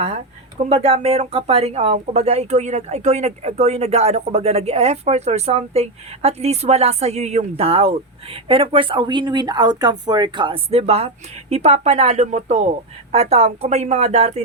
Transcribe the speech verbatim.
Ah, kumbaga meron ka pa ring um, kumbaga ikaw yung nag ikaw yung nag ikaw yung nag-aano, kumbaga nag-effort or something, at least wala sa iyo yung doubt. And of course, a win-win outcome forecast, 'di ba? Ipapanalo mo to. At um, kung may mga darating